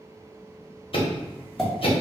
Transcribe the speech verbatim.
(no speech)